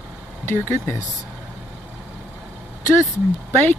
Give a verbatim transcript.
Dear goodness. Just bake